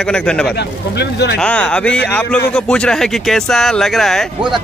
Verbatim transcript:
अनेक धन्यवाद। हाँ, अभी आप लोगों को पूछ रहा है कि कैसा लग रहा है।